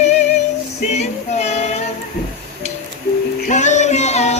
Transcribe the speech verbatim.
Cinta, kau